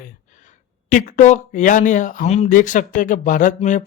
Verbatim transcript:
TikTok यानी हम देख सकते हैं कि भारत में